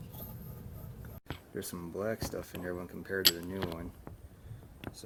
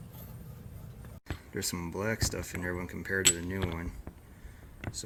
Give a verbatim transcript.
There's some black stuff in there when compared to the new one.